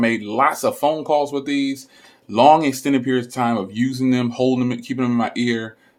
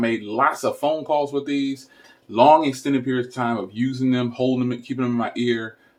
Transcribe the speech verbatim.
made lots of phone calls with these, long extended periods of time of using them, holding them, keeping them in my ear.